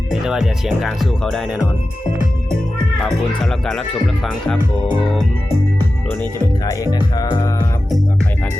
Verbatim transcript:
ไม่ได้ว่าจะเสียงกลางสู้เขาได้แน่นอนขอบคุณสำหรับการรับชมรับฟังครับผมตัวนี้จะเป็นขาเอ็กนะครับใครผ่าน